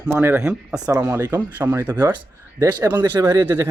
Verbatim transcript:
রহমানির রহিম। আসসালামু আলাইকুম সম্মানিত ভিউয়ার্স, দেশ এবং দেশের বাইরে যে যেখানে